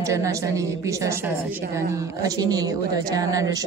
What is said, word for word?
真那神力必杀杀西达尼阿奇尼乌达加那日